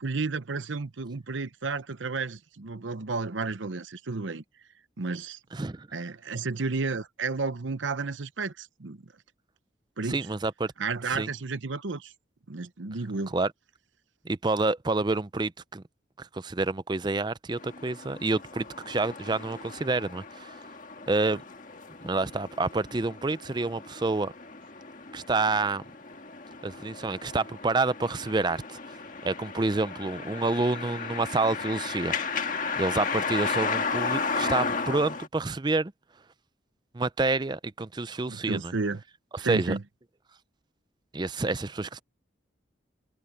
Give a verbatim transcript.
escolhida para ser um, um perito de arte através de, de várias valências, tudo bem. Mas é, essa teoria é logo debuncada nesse aspecto. Sim, mas à parte, a arte, a arte é subjetiva a todos, digo eu. Claro. E pode, pode haver um perito que, que considera uma coisa é arte e outra coisa, e outro perito que já, já não a considera, não é? Uh, mas lá está, a partir de um perito seria uma pessoa que está, a definição é que está preparada para receber arte. É como, por exemplo, um aluno numa sala de filosofia. Eles, à partida, são um público que está pronto para receber matéria e conteúdos de filosofia, filosofia. Não é? Ou seja, esse, essas pessoas que